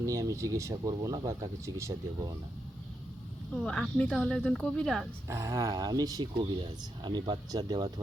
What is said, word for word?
নিয়ে আমি চিকিৎসা করব না বা কাকে চিকিৎসা দেবো না। ও আপনি তাহলে একজন কবিরাজ? হ্যাঁ আমি সেই কবিরাজ, আমি বাচ্চা দেওয়া